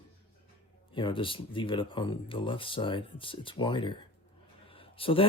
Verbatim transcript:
you know, just leave it up on the left side. It's, it's wider. So that